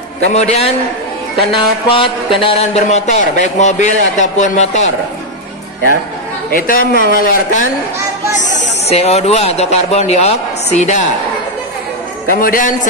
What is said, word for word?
Kemudian knalpot kendaraan bermotor, baik mobil ataupun motor, ya, itu mengeluarkan C O dua atau karbon dioksida. Kemudian